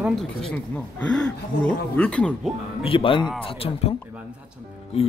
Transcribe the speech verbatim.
사람들이 계시는구나. 뭐야? 왜 이렇게 넓어? 이게 만 사천 평? 네, 만 사천 평.